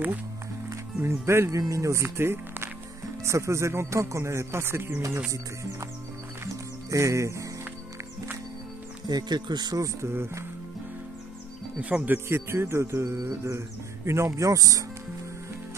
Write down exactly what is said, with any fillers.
Une belle luminosité. Ça faisait longtemps qu'on n'avait pas cette luminosité. Et, et quelque chose de... une forme de quiétude, de, de, une ambiance